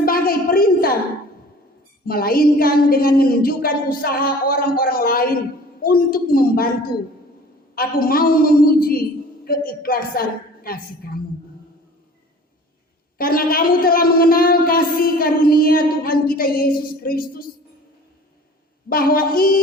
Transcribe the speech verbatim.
sebagai perintah, melainkan dengan menunjukkan usaha orang-orang lain untuk membantu. Aku mau memuji keikhlasan kasih kamu. Karena kamu telah mengenal kasih karunia Tuhan kita Yesus Kristus, bahwa